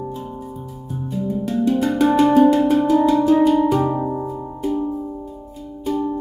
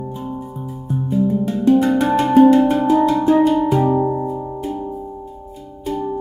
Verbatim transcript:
(no speech)